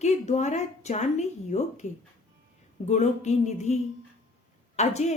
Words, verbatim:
के द्वारा जानने योग्य गुणों की निधि, अजय